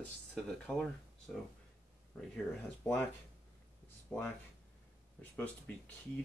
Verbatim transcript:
to the color. So right here it has black, this is black. They're supposed to be keyed